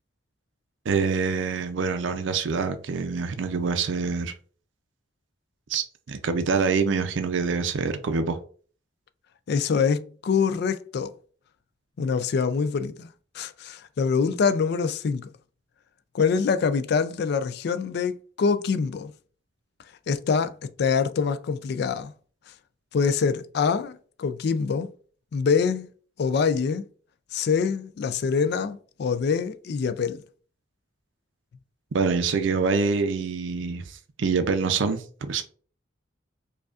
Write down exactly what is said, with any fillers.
Eh, bueno, la única ciudad que me imagino que puede ser s- eh, capital ahí, me imagino que debe ser Copiapó. Eso es correcto. Una ciudad muy bonita. La pregunta número cinco. ¿Cuál es la capital de la región de Coquimbo? Esta está harto más complicada. Puede ser A, Coquimbo, B, Ovalle, C, La Serena o D, Illapel. Bueno, yo sé que Ovalle y, y Yapel no son, porque